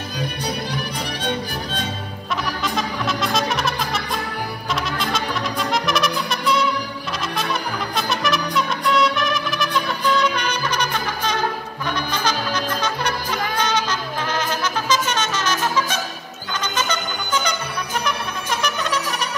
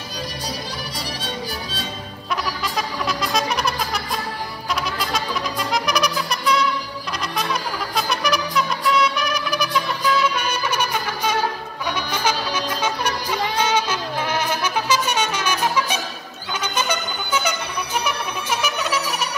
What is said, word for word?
(no speech)